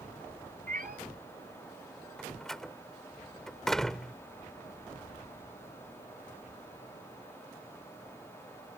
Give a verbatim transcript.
(no speech)